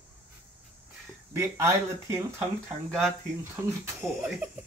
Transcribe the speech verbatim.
Bị ai là thiên thắng thắng ga thiên thắng thổi